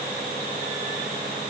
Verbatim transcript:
(no speech)